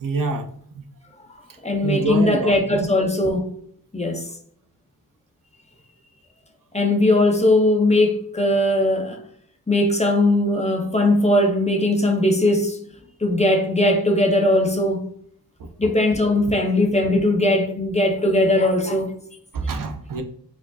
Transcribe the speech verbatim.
Yeah, And you making the joined crackers office. also. Yes. And we also make uh, make some uh, fun for making some dishes to get get together also. Depends on family family to get get together also.